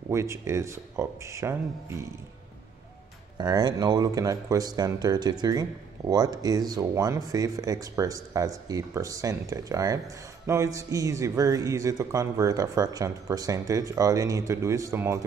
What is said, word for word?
which is option B. Alright, now we're looking at question thirty-three. What is one-fifth expressed as a percentage? Alright, now it's easy, very easy to convert a fraction to percentage. All you need to do is to multiply